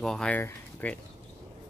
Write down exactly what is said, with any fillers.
Well, higher. Great.